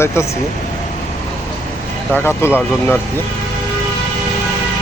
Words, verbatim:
যাইতাছি টাকা তোলার জন্য আর কি।